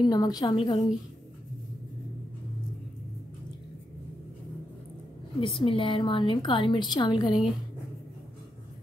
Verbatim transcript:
नमक शामिल करूँगी। बिस्मिल्लाहिर्रहमानिर्रहीम। काली मिर्च शामिल करेंगे।